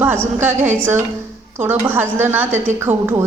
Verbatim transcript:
भाजून का घ्यायचं, थोडं भाजलं ना ते तिखट होतं.